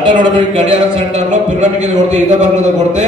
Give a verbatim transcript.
ಗಡಿಯಾರ ಸೆಂಟರ್ లో ಪಿರಮಿಡ್ కి కొడితే ఈత పరుగుతో కొడితే